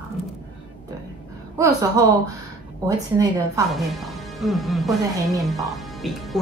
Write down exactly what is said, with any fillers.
对，我有时候我会吃那个法国面包，嗯嗯，或是黑面包。比我